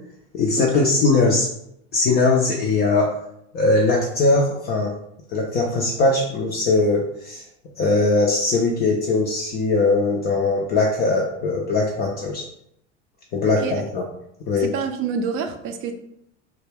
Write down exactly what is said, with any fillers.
Il s'appelle Sinners. Sinners et euh, euh, l'acteur, enfin l'acteur principal, c'est euh, celui qui était aussi euh, dans Black euh, Black Panthers. Black okay. Panther. Oui. C'est pas un film d'horreur parce que